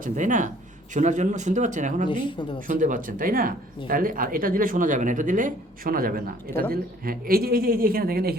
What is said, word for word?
তাই না? শোনার জন্য শুনতে পাচ্ছেন এখন আপনি? শুনতে পাচ্ছেন তাই না? তাহলে আর এটা দিলে শোনা যাবে না, এটা দিলে শোনা যাবে না, এটা দিলে হ্যাঁ এই যে এই যে এই যে এখানে দেখেন